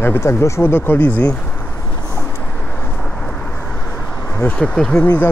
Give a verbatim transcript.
Jakby tak doszło do kolizji, jeszcze ktoś by mi